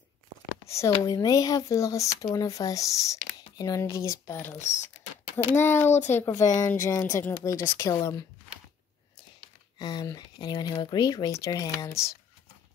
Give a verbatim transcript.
So we may have lost one of us in one of these battles. But now we'll take revenge and technically just kill him. Um, anyone who agree, raise their hands.